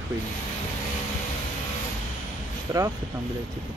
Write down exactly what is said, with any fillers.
хуйни. Штрафы там, блядь, типа